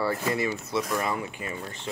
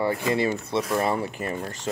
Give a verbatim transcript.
I can't even flip around the camera, so